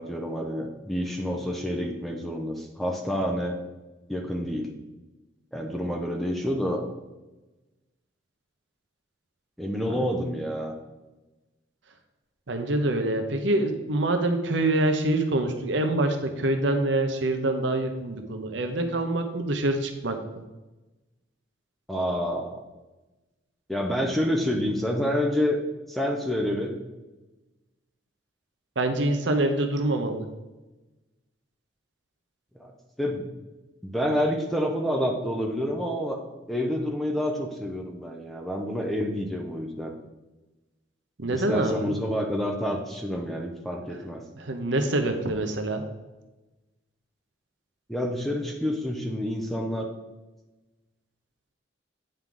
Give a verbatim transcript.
diyorum hani bir işin olsa şehre gitmek zorundasın. Hastane yakın değil. Yani duruma göre değişiyor da emin olamadım ya. Bence de öyle ya. Peki madem köy veya şehir konuştuk, en başta köyden veya şehirden daha yakın bir konu. Evde kalmak mı, dışarı çıkmak mı? Aa, ya ben şöyle söyleyeyim sana. Sen önce sen söyle bir. Bence insan evde durmamalı. Ya işte ben her iki tarafa da adapte olabiliyorum ama evde durmayı daha çok seviyorum ben ya. Ben buna ev diyeceğim o yüzden. Neden İstersen bu abi? sabaha kadar tartışırım yani hiç fark etmez. Ne sebeple mesela? Ya dışarı çıkıyorsun şimdi insanlar